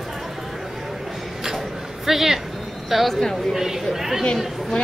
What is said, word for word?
Freaking, that was kind of weird. But freaking, when